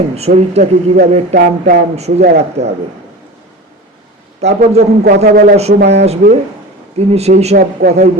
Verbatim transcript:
শরীরটাকে কিভাবে টান টান সোজা রাখতে হবে। তারপর যখন কথা বলার সময় আসবে তিনি সেই সব কথাই